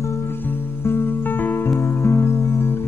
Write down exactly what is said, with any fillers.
(no speech)